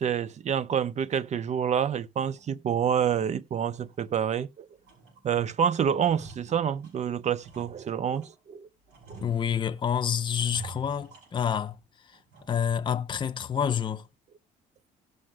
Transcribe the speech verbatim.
C'est- Il y a encore un peu quelques jours là, et je pense qu'ils pourront, euh, ils pourront se préparer. Euh, je pense que c'est le onze, c'est ça, non? Le, le Classico, c'est le onze. Oui, le onze, je crois. Ah, euh, après trois jours.